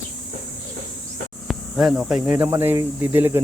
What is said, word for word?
Ayan, okay. Ngayon naman ay didiligan